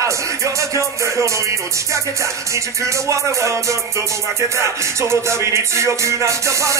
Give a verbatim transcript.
夜中でこの命かけた未熟な我は何度も負けたその度に強くなったバネ